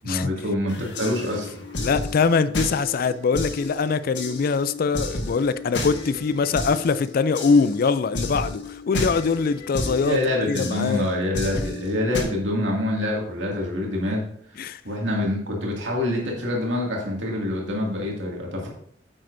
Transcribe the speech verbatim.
ما بتحتاجوش اصلا. لا تمن تسع ساعات بقول لك ايه. لا انا كان يوميها يا اسطى بقول لك انا كنت في مثلا قفله في الثانيه قوم يلا اللي بعده واللي يقعد يقول لي انت زياط ايه معايا. هي لعبه الدومينو عموما لعبه كلها تشغيل دماغ، واحنا من كنت بتحاول ان انت تشغل دماغك عشان تغلب اللي قدامك باي طريقه تفرق.